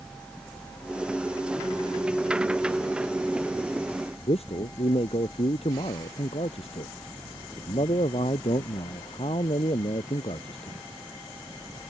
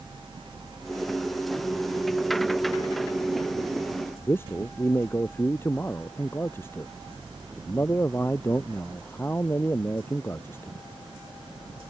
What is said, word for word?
This door we may go through tomorrow in Gloucester, but mother of I don't know how many American Gloucesters.